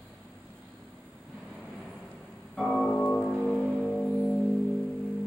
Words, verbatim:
(no speech)